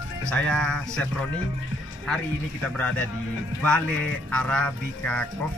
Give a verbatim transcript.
Saya Chef Roni. Hari ini kita berada di Balai Arabica Coffee